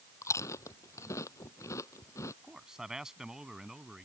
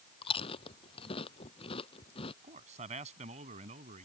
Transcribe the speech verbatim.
Of course, I've asked them over and over again.